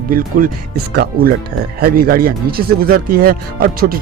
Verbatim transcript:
बिल्कुल इसका उलट है। हैवी गाड़ियां नीचे से गुजरती है और छोटी